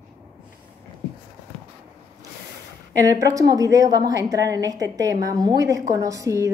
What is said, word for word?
En el próximo video vamos a entrar en este tema muy desconocido.